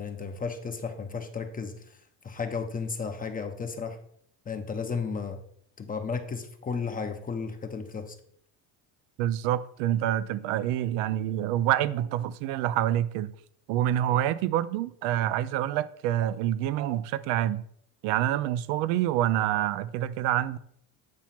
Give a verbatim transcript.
يعني انت ما ينفعش تسرح، ما ينفعش تركز في حاجة وتنسى حاجة او تسرح. لا انت لازم آه، تبقى مركز في كل حاجة، في كل الحاجات اللي بتحصل. بالظبط، انت تبقى ايه يعني واعي بالتفاصيل اللي حواليك كده. ومن هواياتي برضو آه عايز اقول لك آه الجيمنج بشكل عام. يعني انا من صغري وانا كده كده عندي